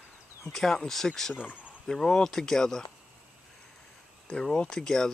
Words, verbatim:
I'm counting six of them. They're all together. They're all together.